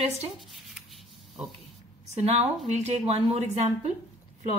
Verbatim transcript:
Interesting? Okay. So now we'll take one more example.